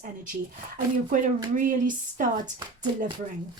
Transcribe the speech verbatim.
energy, and you're going to really start delivering.